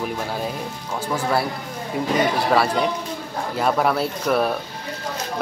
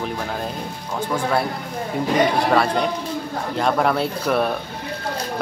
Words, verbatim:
बोली बना रहे हैं कॉस्मोस बैंक पिंपरी इस ब्रांच में। यहाँ पर हमें एक